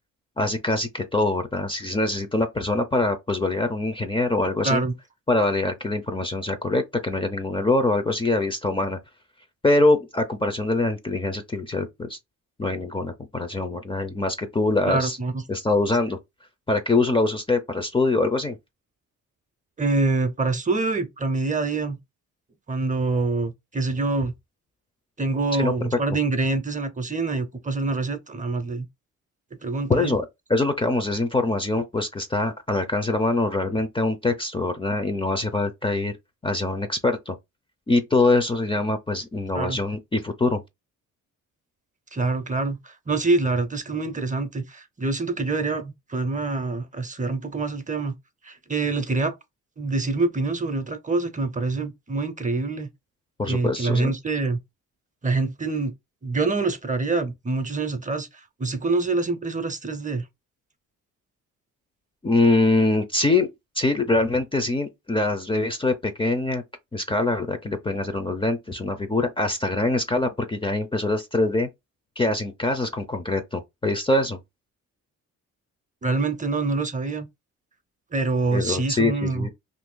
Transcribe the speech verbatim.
hace casi que todo, ¿verdad? Si se necesita una persona para, pues, validar, un ingeniero o algo así, Claro. para validar que la información sea correcta, que no haya ningún error o algo así a vista humana. Pero a comparación de la inteligencia artificial, pues no hay ninguna comparación, ¿verdad? Y más que tú la Claro, has claro. estado usando. ¿Para qué uso la usa usted? ¿Para estudio o algo así? Eh, para estudio y para mi día a día, cuando, qué sé yo, Sí, tengo no, un par de perfecto. ingredientes en la cocina y ocupo hacer una receta, nada más le, le pregunto Por ahí. eso, eso es lo que vamos, es información pues que está al alcance de la mano realmente a un texto, ¿verdad? Y no hace falta ir hacia un experto. Y todo eso se llama pues Claro, innovación y futuro. claro, claro. No, sí, la verdad es que es muy interesante. Yo siento que yo debería ponerme a, a estudiar un poco más el tema. Eh, le quería decir mi opinión sobre otra cosa que me parece muy increíble, Por que, que supuesto, la sí. gente, la gente, n- yo no me lo esperaría muchos años atrás. ¿Usted conoce las impresoras tres D? Mm, sí, sí, realmente sí, las he visto de pequeña escala, ¿verdad? Que le pueden hacer unos lentes, una figura, hasta gran escala, porque ya hay impresoras tres D que hacen casas con concreto. ¿Ha visto eso? Realmente no, no lo sabía, pero Pero sí sí, sí, son, sí.